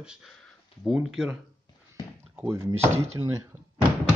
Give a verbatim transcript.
Бункер такой вместительный.